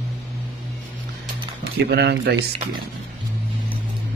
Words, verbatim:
Okay pa na ng dry skin.